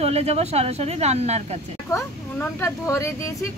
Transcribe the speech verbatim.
চলে যাব সরাসরি রান্নার কাছে। দেখো উনুনটা ধরে দিয়েছি,